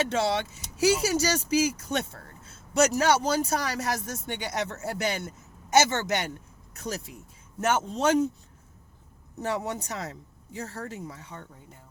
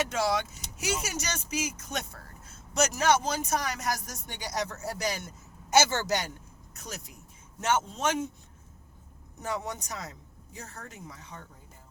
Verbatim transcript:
dog. He oh. can just be Clifford. But not one time has this nigga ever been, ever been Cliffy. Not one, not one time. You're hurting my heart right now.